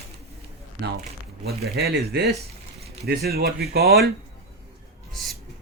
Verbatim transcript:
Now, what the hell is this? This is what we call